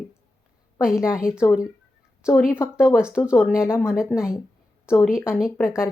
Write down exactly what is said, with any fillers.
पहिला आहे चोरी. चोरी फक्त वस्तू चोरण्याला म्हणत नाही. चोरी अनेक प्रकारची